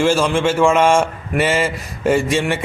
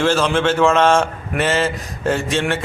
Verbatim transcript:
આયુર્વેદ હોમિયોપેથીવાળાને જેમને